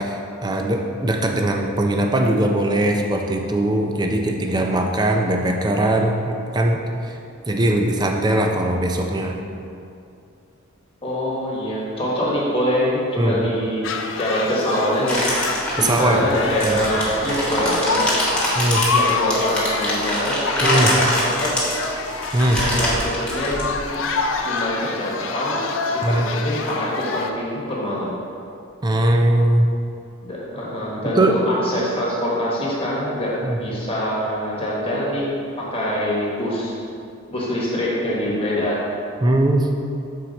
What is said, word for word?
uh, de- dekat dengan penginapan juga boleh seperti itu. Jadi tinggal makan, backpackeran kan, jadi lebih santai lah kalau besoknya. Oh iya, cocok nih, boleh juga di Hmm, jalan pesawatnya nih. Pesawat. Soalnya dari daerah Ipoh kan, yang Hmm, lokasinya hmm, dekat hmm, dan titiknya lumayan terjangkau. Bukan maksudnya hmm. kampung tapi itu permanen. Hmm. Da- eh, eh, dan Itu untuk akses transportasi sekarang nggak bisa jalan-jalan nih pakai bus bus listrik yang di Medan. hmm,